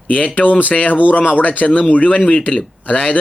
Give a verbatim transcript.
ഏറ്റവും സ്നേഹപൂർവ്വം അവിടെ ചെന്ന് മുഴുവൻ വീട്ടിലും, അതായത്